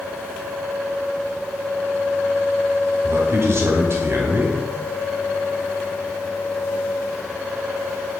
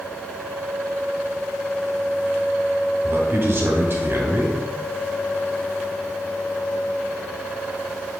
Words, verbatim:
But you deserted the enemy?